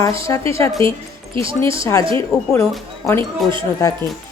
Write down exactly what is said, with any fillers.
তার সাথে সাথে কৃষ্ণের সাজের ওপরও অনেক প্রশ্ন থাকে।